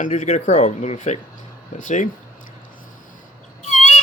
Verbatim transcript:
undo to get a crow, a little fake. Let's see.